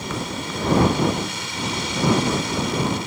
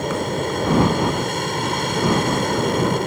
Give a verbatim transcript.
(no speech)